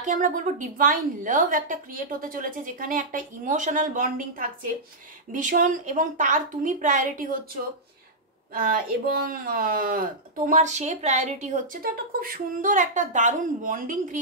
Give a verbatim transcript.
কি আমরা বলবো ডিভাইন লাভ একটা ক্রিয়েট হতে চলেছে, যেখানে একটা ইমোশনাল বন্ডিং থাকছে ভীষণ, এবং তার তুমি প্রায়োরিটি হচ্ছ এবং তোমার সে প্রায়োরিটি হচ্ছে। তো একটা খুব সুন্দর একটা দারুণ বন্ডিং